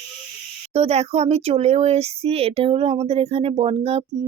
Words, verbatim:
তো দেখো আমি চলেও এসেছি। এটা হলো আমাদের এখানে বনগাঁ